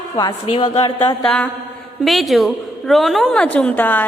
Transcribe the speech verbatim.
વાંસળી વગાડતા હતા. બીજું રોનુ મજુમદાર